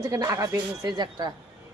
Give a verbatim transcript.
যেখানে আগা বের হয়েছে যে একটা